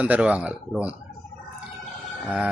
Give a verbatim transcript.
தருவாங்க லோன்.